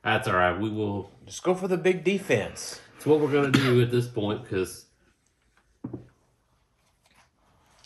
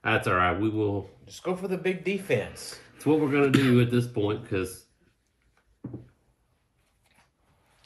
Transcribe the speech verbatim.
That's all right. We will just go for the big defense. It's what we're going to do at this point because